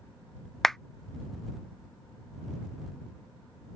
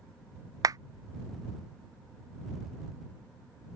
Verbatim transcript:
(no speech)